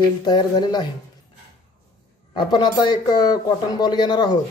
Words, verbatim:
तेल तयार झालेलं आहे. आपण आता एक कॉटन बॉल घेणार आहोत.